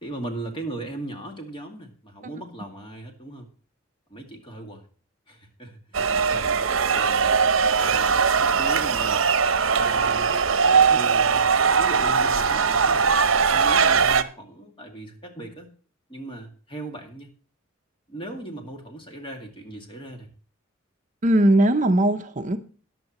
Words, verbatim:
Khi mà mình là cái người em nhỏ trong nhóm nè, mà hổng muốn mất lòng ai hết, đúng hông? Mấy chị coi hoài. Thuẫn tại vì sự khác biệt á, nhưng mà theo bạn nha, nếu như mà mâu thuẫn xảy ra thì chuyện gì xảy ra nè? Ừm, nếu mà mâu thuẫn